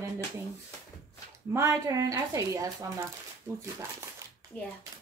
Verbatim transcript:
And the things. My turn. I say yes on the Bootsy Pops. Yeah.